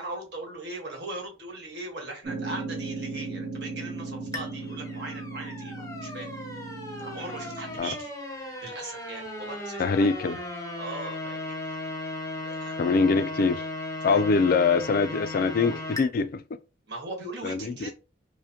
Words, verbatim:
ارد اقول له ايه، ولا هو يرد يقول لي ايه، ولا احنا القعده دي اللي ايه يعني؟ تمانين جنيه اللي صرفتها دي يقول لك معاينه معاينه ايه؟ مش فاهم. انا عمري ما شفت حد بيجي للاسف يعني، والله تهريج كده. اه ثمانين جنيه كتير، قصدي السنة سنتين كتير. ما هو بيقول لي سنتين ويتنج كتير.